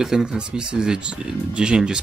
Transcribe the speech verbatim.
Ten transmisję z dziesięciu